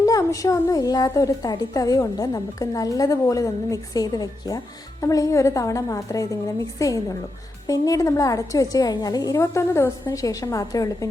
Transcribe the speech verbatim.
പിന്നെ അംശമൊന്നും ഇല്ലാത്ത ഒരു തടിത്തവി കൊണ്ട് നമുക്ക് നല്ലതുപോലെ ഇതൊന്ന് മിക്സ് ചെയ്ത് വെക്കുക. നമ്മൾ ഈ ഒരു തവണ മാത്രമേ ഇതിങ്ങനെ മിക്സ് ചെയ്യുന്നുള്ളൂ. പിന്നീട് നമ്മൾ അടച്ചു വെച്ച് കഴിഞ്ഞാൽ ഇരുപത്തൊന്ന് ദിവസത്തിന് ശേഷം മാത്രമേ ഉള്ളൂ പിന്നെ